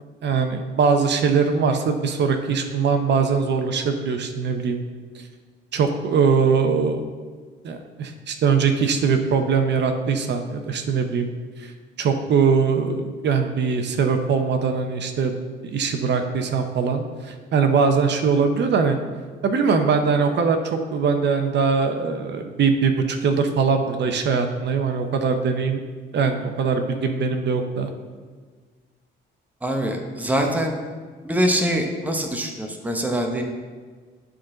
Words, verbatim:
Yani bazı şeylerim varsa bir sonraki iş bulmam bazen zorlaşabiliyor, işte, ne bileyim. Çok, ııı, ya, işte, önceki işte bir problem yarattıysan ya da, işte, ne bileyim, çok, ııı, yani, bir sebep olmadan, hani, işte, işi bıraktıysan falan, yani, bazen şey olabiliyor da, hani, ya, bilmiyorum ben de, hani, o kadar çok ben de, hani, daha, eee, bir bir buçuk yıldır falan burada iş hayatındayım. Hani, o kadar deneyim, yani, o kadar bilgim benim de yok da. Abi zaten bir de şey nasıl düşünüyorsun? Mesela diyelim